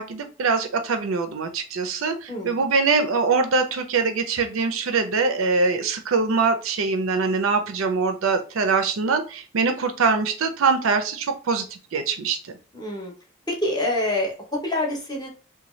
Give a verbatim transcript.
Gidip birazcık ata biniyordum açıkçası ve Hımm. bu beni, eee, orada Türkiye'de geçirdiğim sürede, eee, sıkılma şeyimden, hani, ne yapacağım orada telaşından beni kurtarmıştı. Tam tersi çok pozitif geçmişti. Hımm. Peki, eee, hobilerde senin